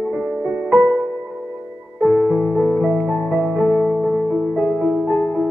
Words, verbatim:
(no speech)